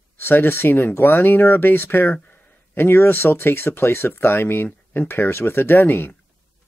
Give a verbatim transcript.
Cytosine and guanine are a base pair, and uracil takes the place of thymine and pairs with adenine.